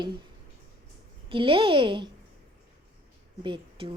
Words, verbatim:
কিলে বেটু